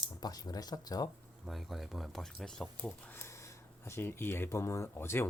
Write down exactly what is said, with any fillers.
언박싱을 했었죠. 마이건 앨범 언박싱을 했었고, 사실 이 앨범은 어제